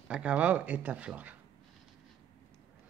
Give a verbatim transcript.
acabado esta flor.